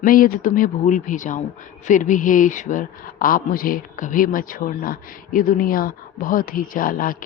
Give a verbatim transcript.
मैं यदि तुम्हें भूल भी जाऊं, फिर भी हे ईश्वर आप मुझे कभी मत छोड़ना। ये दुनिया बहुत ही चालाक